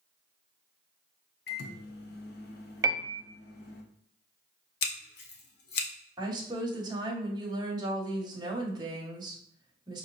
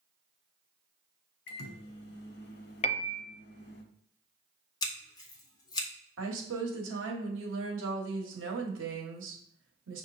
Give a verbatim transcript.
I suppose the time when you learned all these knowing things,